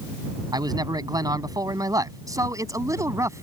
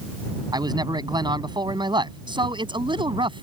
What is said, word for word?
I was never at Glenarm before in my life, so it's a little rough